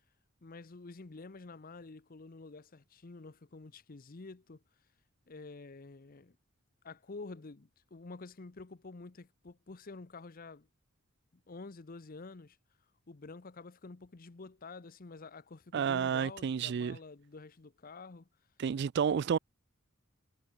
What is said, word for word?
Mas os emblemas na mala ele colou no lugar certinho, não ficou muito esquisito. É... A cor, de... uma coisa que me preocupou muito é que por, por ser um carro já onze, doze anos, o branco acaba ficando um pouco desbotado, assim, mas a, a cor ficou bem Ah, igual da entendi. mala do resto do carro. Entendi. Então, então